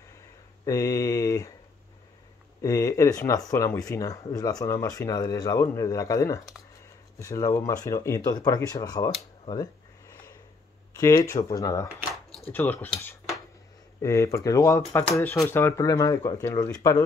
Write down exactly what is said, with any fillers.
Eh, eh, es una zona muy fina, es la zona más fina del eslabón, de la cadena. Es el eslabón más fino. Y entonces por aquí se rajaba, ¿vale? ¿Qué he hecho? Pues nada, he hecho dos cosas. Eh, porque luego, aparte de eso, estaba el problema de que en los disparos